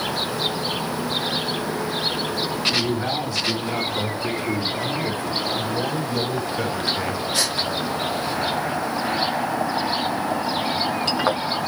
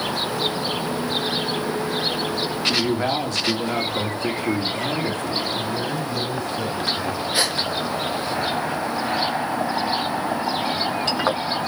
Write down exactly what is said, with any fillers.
You balance giving out that victory. Wonderful.